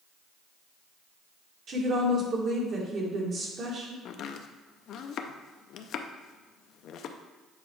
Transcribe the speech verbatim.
She could almost believe that he had been special.